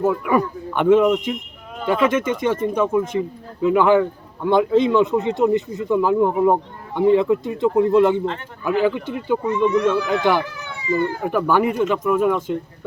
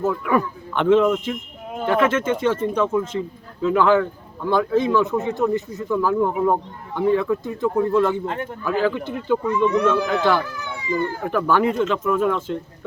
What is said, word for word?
আবির্ভাব হচ্ছিল তেখেতে তেতিয়া চিন্তা কৰিছিল যে নহয় আমাৰ এই শোষিত নিষ্পেষিত মানুহসকলক আমি একত্ৰিত কৰিব লাগিব আৰু একত্ৰিত কৰিব গ'লে এটা এটা বাণীৰ এটা প্ৰয়োজন আছে।